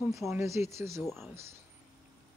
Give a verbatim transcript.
Von vorne sieht sie so aus.